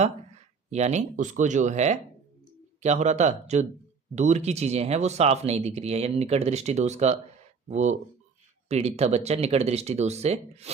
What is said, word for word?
यानी उसको जो है क्या हो रहा था, जो दूर की चीज़ें हैं वो साफ नहीं दिख रही है, यानी निकट दृष्टि दोष का वो पीड़ित था बच्चा, निकट दृष्टि दोष से